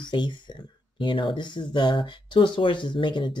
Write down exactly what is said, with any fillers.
faith in. You know, this is the Two of Swords is making a